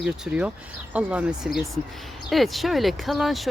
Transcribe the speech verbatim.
götürüyor. Allah'ım esirgesin. Evet, şöyle kalan şöyle